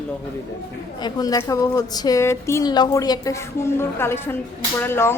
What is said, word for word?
এখন দেখাবো হচ্ছে তিন লহরি একটা সুন্দর কালেকশন করা লং